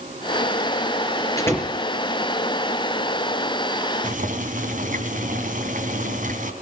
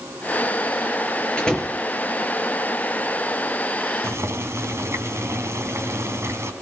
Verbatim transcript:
(no speech)